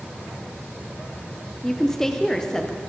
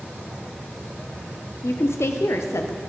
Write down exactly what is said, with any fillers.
You can stay here, said the